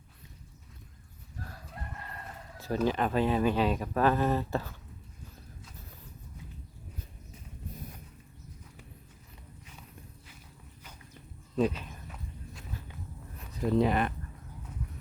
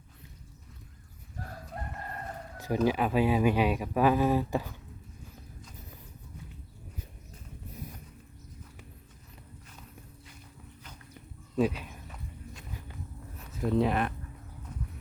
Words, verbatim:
Soalnya apa yang may kapato. Nih. Soalnya